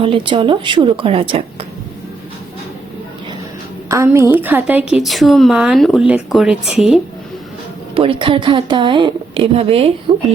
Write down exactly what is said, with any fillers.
তাহলে চলো শুরু করা যাক। আমি খাতায় কিছু মান উল্লেখ করেছি। পরীক্ষার খাতায় এভাবে